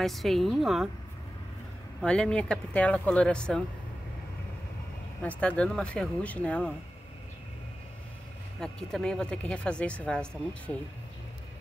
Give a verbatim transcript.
Mais feinho, ó. Olha a minha capitela, a coloração. Mas tá dando uma ferrugem nela, ó. Aqui também eu vou ter que refazer esse vaso, tá muito feio.